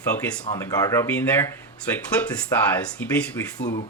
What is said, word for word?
focus on the guardrail being there. So I clipped his thighs. He basically flew